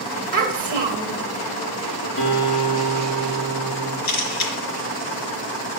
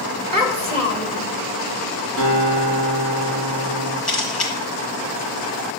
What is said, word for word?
Action.